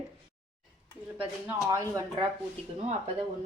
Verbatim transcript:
இதில் பார்த்திங்கன்னா oil one drop ஊற்றிக்கணும். அப்போ தான் ஒன்று